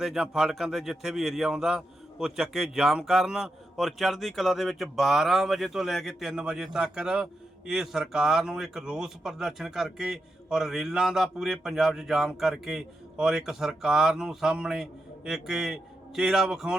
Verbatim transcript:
ਤੇ ਜਾਂ ਫਾਟਕਾਂ ਦੇ ਜਿੱਥੇ ਵੀ ਏਰੀਆ ਆਉਂਦਾ ਉਹ ਚੱਕੇ ਜਾਮ ਕਰਨ। ਔਰ ਚੜ੍ਹਦੀ ਕਲਾ ਦੇ ਵਿੱਚ ਬਾਰਾਂ ਵਜੇ ਤੋਂ ਲੈ ਕੇ ਤਿੰਨ ਵਜੇ ਤੱਕ ਇਹ ਸਰਕਾਰ ਨੂੰ ਇੱਕ ਰੋਸ ਪ੍ਰਦਰਸ਼ਨ ਕਰਕੇ ਔਰ ਰੇਲਾਂ ਦਾ ਪੂਰੇ ਪੰਜਾਬ 'ਚ ਜਾਮ ਕਰਕੇ ਔਰ ਇੱਕ ਸਰਕਾਰ ਨੂੰ ਸਾਹਮਣੇ ਇੱਕ ਚਿਹਰਾ ਵਿਖਾਉਣ